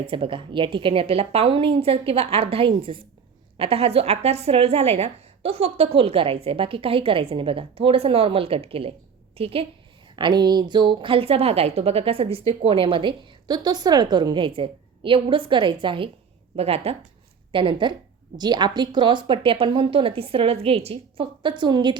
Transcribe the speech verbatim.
बघा या ठिकाणी आपल्याला पाऊण इंच किंवा अर्धा इंच. आता हा जो आकार सरळ झालाय ना तो फक्त खोल करायचा आहे, बाकी काही करायचं नाही. बघा थोडंसं नॉर्मल कट केलं आहे, ठीक आहे. आणि जो खालचा भाग आहे तो बघा कसा दिसतोय कोण्यामध्ये, तो तो सरळ करून घ्यायचा आहे. एवढंच करायचं आहे बघा. आता त्यानंतर जी आपली क्रॉस पट्टी आपण म्हणतो ना ती सरळच घ्यायची, फक्त चुन घेतली